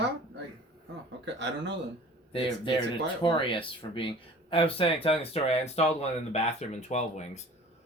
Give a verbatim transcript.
Oh, right. Oh, okay. I don't know them. They it's, they're it's notorious for being. I was saying, telling a story. I installed one in the bathroom in twelve Wings.